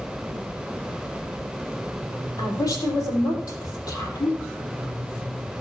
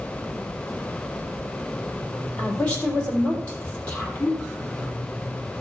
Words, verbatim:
I wish there was a motive, Captain.